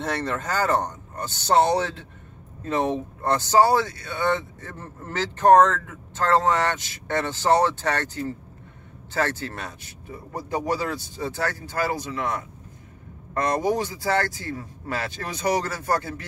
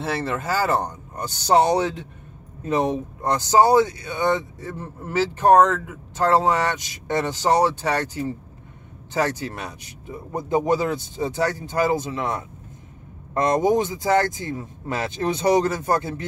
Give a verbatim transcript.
hang their hat on. A solid, you know, a solid uh, mid-card title match and a solid tag team tag team match, whether it's uh, tag team titles or not. Uh, what was the tag team match? It was Hogan and fucking B